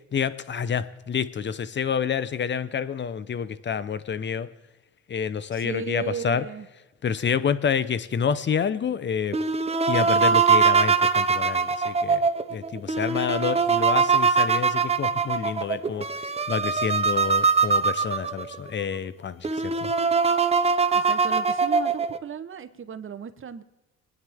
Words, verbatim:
diga, ah, ya, listo, yo soy seco a pelear, ese callado me encargo, no, un tipo que estaba muerto de miedo, eh, no sabía lo que iba a pasar, Sí. pero se dio cuenta de que si que no hacía algo, eh, iba a perder lo que era más importante para él. Así que el tipo se arma de valor y lo hace y sale bien, así que es como muy lindo ver cómo va creciendo como persona esa persona, eh, Punisher, ¿cierto? Exacto, lo que sí me mató un poco el alma es que cuando lo muestran